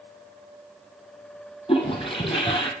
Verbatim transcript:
(no speech)